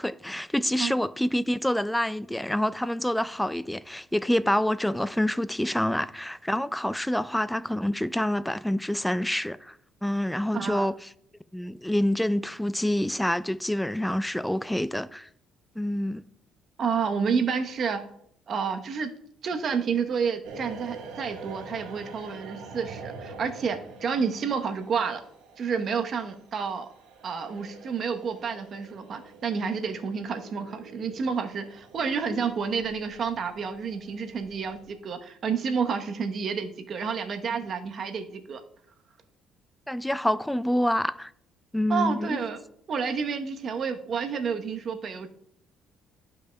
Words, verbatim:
对，就即使我 P P T 做的烂一点，然后他们做的好一点，也可以把我整个分数提上来。然后考试的话，它可能只占了百分之三十，嗯，然后就啊，嗯临阵突击一下，就基本上是 OK 的。嗯，啊，我们一般是，呃，就是就算平时作业占再再多，它也不会超过百分之四十，而且只要你期末考试挂了，就是没有上到呃五十就没有过半的分数的话，那你还是得重新考期末考试。因为期末考试我感觉就很像国内的那个双达标，就是你平时成绩也要及格，然后你期末考试成绩也得及格，然后两个加起来你还得及格。感觉好恐怖啊。哦，对嗯，了，我来这边之前我也完全没有听说北邮